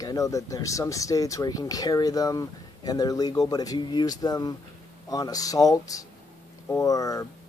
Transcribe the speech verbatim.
I know that there's some states where you can carry them and they're legal, but if you use them on assault or